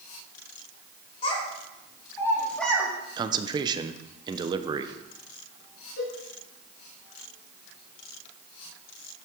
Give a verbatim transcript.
Concentration in delivery.